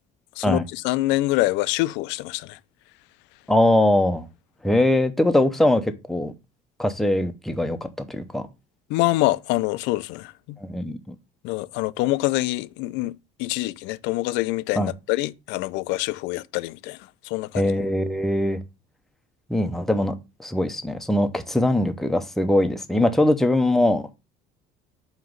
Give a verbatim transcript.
そのうちはい。さんねんぐらいは主婦をしてましたね。ああ、へえ、ってことは奥さんは結構稼ぎが良かったというか。まあまあ、あの、そうですね。うん、だからあの、共稼ぎ、うん一時期ね、共稼ぎみたいになはったり、あの、僕は主婦をやったりみたいな、そんない。感じ。へえ、いいな。でもな、すごいですね。その決断力がすごいですね。今ちょうど自分も